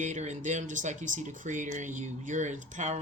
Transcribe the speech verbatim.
Creator in them, just like you see the Creator in you. You're empowering